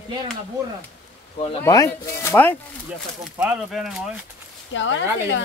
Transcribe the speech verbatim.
Quiero una burra. Con la ¿Vai? ¿Vai? Ya está con Pablo, vienen hoy. Que ahora se